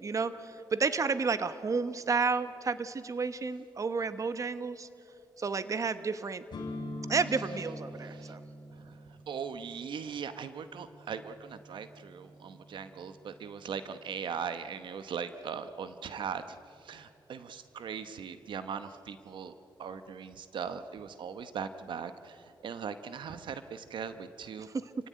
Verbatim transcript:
you know. But they try to be like a home style type of situation over at Bojangles. So like they have different they have different meals over there. So Oh yeah, I work on I work on a drive-through on Bojangles, but it was like on A I and it was like uh, on chat. It was crazy the amount of people ordering stuff. It was always back to back, and I was like, "Can I have a side of biscuit with two